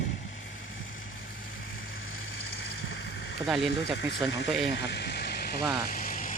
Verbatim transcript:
ก็ได้เรียนรู้จากในสวนของตัวเองครับเพราะว่า